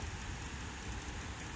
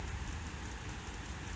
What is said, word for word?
(no speech)